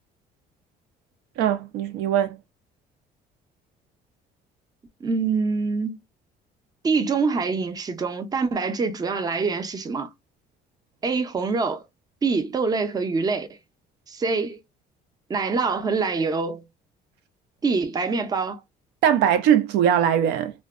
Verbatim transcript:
啊，你你问。嗯，地中海饮食中蛋白质主要来源是什么？A. 红肉，B. 豆类和鱼类，C. 奶酪和奶油，D. 白面包。蛋白质主要来源。